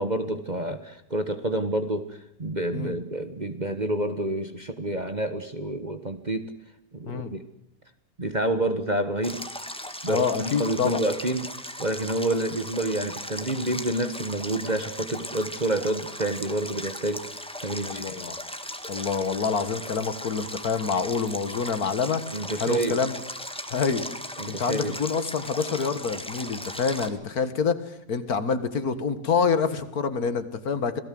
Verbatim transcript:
برضو بتوع كرة القدم برضو ب- ب- مم. ب- بيتبهدلوا برضو بيشقوا بعناء وش- وتنطيط، مم. بيتعبوا برضو تعب رهيب برغم اه ان هم اكيد بيكونوا طبعا. واقفين، ولكن هو اللي بيدخل يعني في التمرين بيبذل نفس المجهود ده عشان خاطر رد سرعة رد الفعل دي برضو بتحتاج تمرين كتير. الله. الله والله العظيم كلامك كله انت فاهم معقول وموزون يا معلمه. انت حلو شايف الكلام. ايوه. انت انت عندك الجون شايف اصلا حداشر يارده يا زميلي، انت فاهم يعني تخيل كده انت عمال بتجري وتقوم طاير قافش الكره من هنا انت فاهم بعد كده